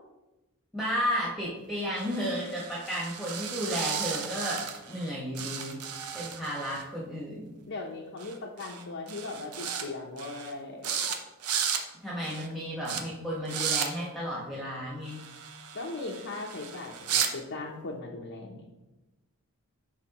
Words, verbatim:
บ้าติดเตียงเธอจะประกันคนที่ดูแลเธอก็เหนื่อยอยู่ดีเป็นภาระคนอื่นเดี๋ยวนี้เขามีประกันตัวที่แบบว่าติดเตียงเว้ยทำไมมันมีแบบมีคนมาดูแลให้ตลอดเวลาไงต้องมีค่าใช้จ่ายไปจ้างคนมาดูแล